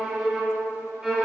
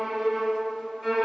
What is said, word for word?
(no speech)